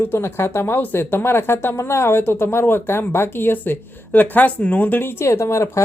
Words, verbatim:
ખેડૂતોના ખાતામાં આવશે, તમારા ખાતામાં ના આવે તો તમારું આ કામ બાકી હશે. એટલે ખાસ નોંધણી છે તમારા